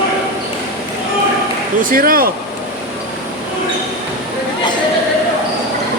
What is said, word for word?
two zero.